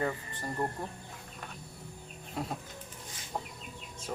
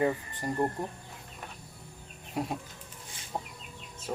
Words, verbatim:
of Son Goku.